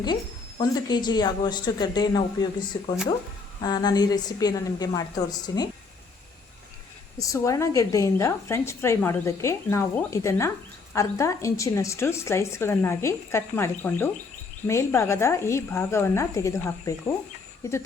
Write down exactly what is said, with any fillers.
ಗೆ ಒಂದು K G ಆಗುವಷ್ಟು ಗಡ್ಡೆಯನ್ನು ಉಪಯೋಗಿಸಿಕೊಂಡು ನಾನು ಈ ರೆಸಿಪಿಯನ್ನು ನಿಮಗೆ ಮಾಡಿ ತೋರಿಸ್ತೀನಿ. ಸುವರ್ಣ ಗೆಡ್ಡೆಯಿಂದ ಫ್ರೆಂಚ್ ಫ್ರೈ ಮಾಡೋದಕ್ಕೆ ನಾವು ಇದನ್ನು ಅರ್ಧ ಇಂಚಿನಷ್ಟು ಸ್ಲೈಸ್ಗಳನ್ನಾಗಿ ಕಟ್ ಮಾಡಿಕೊಂಡು ಮೇಲ್ಭಾಗದ ಈ ಭಾಗವನ್ನು ತೆಗೆದು ಹಾಕಬೇಕು. ಇದು